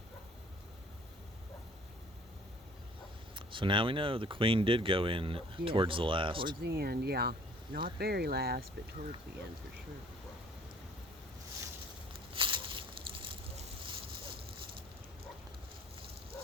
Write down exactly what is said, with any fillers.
So now we know the queen did go in yes, towards the last. Towards the end, yeah. Not very last, but towards the end for sure.